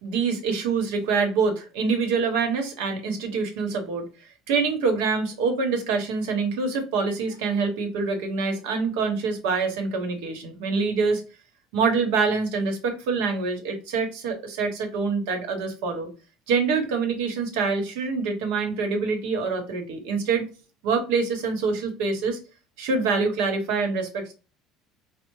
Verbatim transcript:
These issues require both individual awareness and institutional support. Training programs, open discussions, and inclusive policies can help people recognize unconscious bias in communication. When leaders model balanced and respectful language, it sets a, sets a tone that others follow. Gendered communication styles shouldn't determine credibility or authority. Instead, workplaces and social spaces should value, clarify, and respect